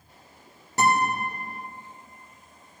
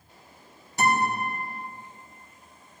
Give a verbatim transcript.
(no speech)